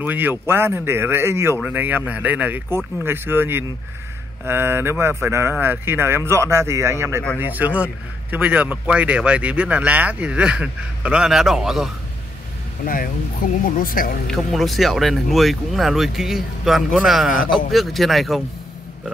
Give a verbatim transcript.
Nuôi nhiều quá nên để rễ nhiều nên anh em này. Đây là cái cốt ngày xưa nhìn à, nếu mà phải nói là khi nào em dọn ra thì anh em lại còn nhìn sướng hơn. Chứ bây giờ mà quay để vậy thì biết là lá thì còn nó là lá đỏ rồi. Con này không có một lỗ sẹo. Không có lỗ sẹo đây này. Nuôi cũng là nuôi kỹ. Toàn có là ốc ếc ở trên này không.